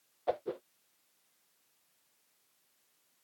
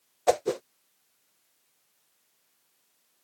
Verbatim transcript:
(no speech)